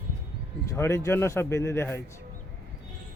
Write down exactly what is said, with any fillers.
ঝড়ের জন্য সব বেঁধে দেওয়া হয়েছে।